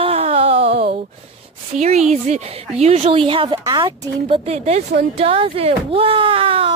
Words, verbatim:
Wow. Series usually have acting, but this one doesn't. Wow.